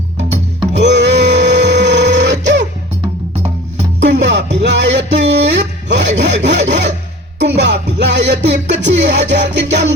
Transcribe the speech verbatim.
Kumba wilayah tip, hai hai hai hai. Kumba wilayah tip kecil hajar tingkam.